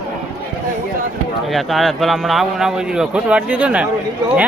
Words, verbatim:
તારે ભલામણ આવું ના હોય ખોટ વાળી દીધું ને હે